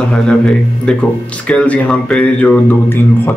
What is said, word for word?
हाल है भाई। देखो स्किल्स यहाँ पे जो दो तीन बहुत